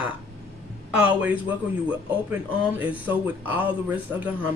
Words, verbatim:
I always welcome you with open arms, and so with all the rest of the Hummer.